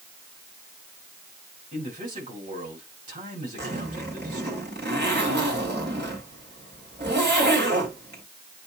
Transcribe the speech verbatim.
In the physical world, time is accounted as